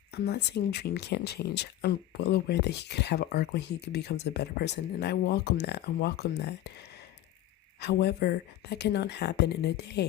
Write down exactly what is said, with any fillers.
I'm not saying Dream can't change. I'm well aware that he could have an arc when he becomes a better person, and I welcome that. I welcome that. However, that cannot happen in a day.